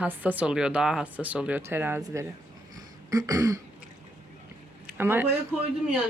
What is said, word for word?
hassas oluyor, daha hassas oluyor terazileri. Ama havaya koydum yani.